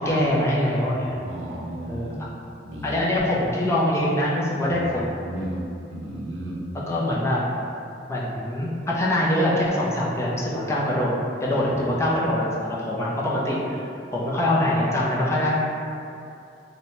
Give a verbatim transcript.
แก้มาให้แล้วเอออันนี้เนี่ยผมที่ลองเองนะรู้สึกว่าได้ผลแล้วก็เหมือนแบบเหมือนพัฒนาเยอะแค่สองสามเดือนรู้สึกว่าก้าวกระโดดกระโดดถือว่าก้าวกระโดดสำหรับผมเพราะปกติผมไม่ค่อยเอาไหนจำไม่ค่อยได้